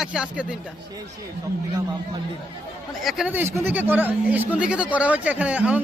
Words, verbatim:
আজকের দিনটা মানে এখানে তো স্কুল থেকে করা স্কুল থেকে তো করা হচ্ছে এখানে